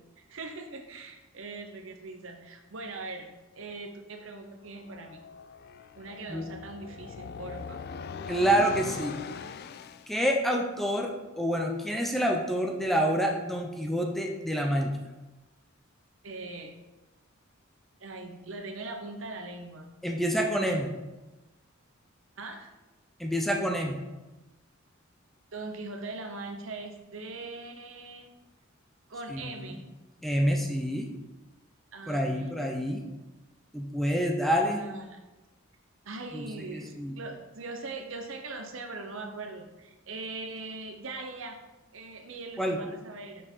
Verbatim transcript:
Eso, qué risa. Bueno, a ver, eh, ¿tú qué pregunta tienes para mí? Una que no sea tan difícil, porfa. Claro que sí. ¿Qué autor, o bueno, quién es el autor de la obra Don Quijote de la Mancha? Eh, ay, la tengo en la punta de la lengua. Empieza con M. ¿Ah? Empieza con M. Don Quijote de la Mancha es de... con sí. M. M, sí. Ah. Por ahí, por ahí. Tú puedes, dale. Ah. Ay, yo sé que sí. Lo, yo, sé, yo sé que lo sé, pero no me acuerdo. Eh, ya, ya, ya. Eh, Miguel de ¿Cuál? Cervantes Saavedra.